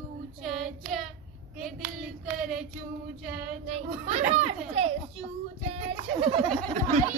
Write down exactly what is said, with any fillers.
चू च के दिल करे चू च नहीं चू च